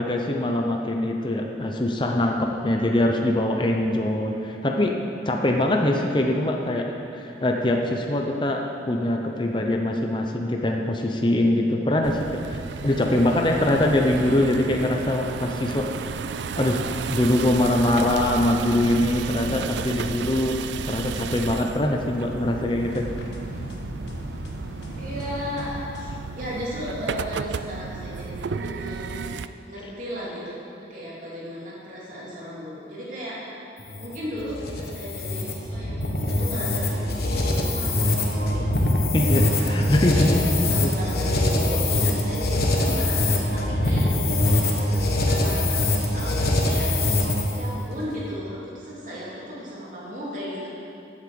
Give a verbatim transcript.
sih malah makin itu ya, susah nangkepnya, jadi harus dibawa enjoy. Tapi capek banget nih sih kayak gitu Mbak, kayak uh, tiap siswa kita punya kepribadian masing-masing, kita yang posisiin gitu. Pernah nggak sih? Aduh capek banget ya ternyata jadi guru, jadi kayak ngerasa pas siswa, aduh dulu gua marah-marah sama guru ini, ternyata pas jadi guru ternyata capek banget. Pernah nggak sih Mbak merasa kayak gitu?